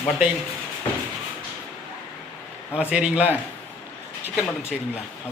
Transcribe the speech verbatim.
Mutton ஆ சரிங்களா, chicken mutton சரிங்களா.